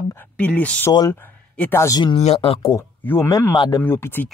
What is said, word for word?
puis les sols États-Unis encore. Yo même madame yo petit